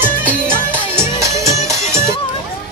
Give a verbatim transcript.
(no speech)